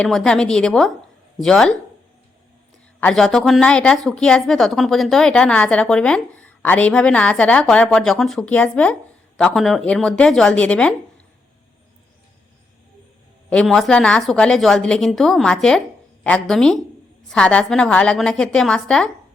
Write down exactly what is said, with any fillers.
এর মধ্যে আমি দিয়ে দেব জল। আর যতক্ষণ না এটা শুকিয়ে আসবে ততক্ষণ পর্যন্ত এটা নাড়াচাড়া করবেন। আর এইভাবে নাড়াচাড়া করার পর যখন শুকিয়ে আসবে তখন এর মধ্যে জল দিয়ে দেবেন। এই মশলা না শুকালে জল দিলে কিন্তু মাছের একদমই স্বাদ আসবে না, ভালো লাগবে না খেতে মাছটা।